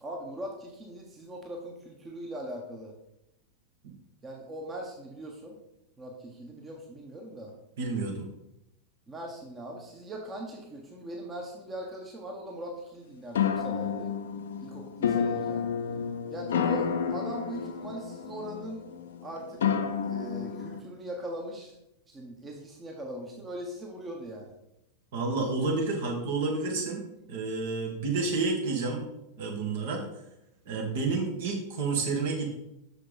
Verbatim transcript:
Abi Murat Kekilli sizin o tarafın kültürüyle alakalı. Yani o Mersinli biliyorsun. Murat Kekilli biliyor musun bilmiyorum da. Bilmiyordum. Mersinli abi. Sizi ya kan çekiyor. Çünkü benim Mersinli bir arkadaşım var. O da Murat Kekilli dinler. Çok severdi. İlkokul lisedeyken. Yani adam büyük ihtimalle sizin oranın artık e, kültürünü yakalamış. İşte ezgisini yakalamıştı. Öyle sizi vuruyordu yani. Valla olabilir. Haklı olabilirsin. Ee, bir de şey ekleyeceğim e, bunlara. E, benim ilk konserine gittim.